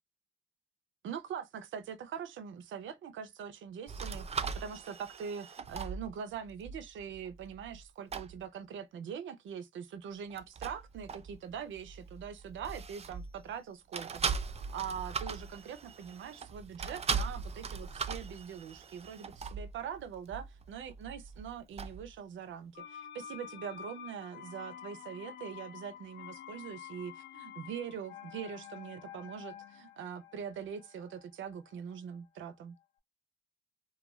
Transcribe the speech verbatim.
Ну, классно, кстати, это хороший м, совет, мне кажется, очень действенный, потому что так ты, э, ну, глазами видишь и понимаешь, сколько у тебя конкретно денег есть. То есть тут уже не абстрактные какие-то, да, вещи туда-сюда, и ты там потратил сколько-то, а ты уже конкретно понимаешь свой бюджет на вот эти вот все безделушки. И вроде бы ты себя и порадовал, да, но и, но и, с- но и не вышел за рамки. Спасибо тебе огромное за твои советы. Я обязательно ими воспользуюсь и верю, верю, что мне это поможет а, преодолеть вот эту тягу к ненужным тратам.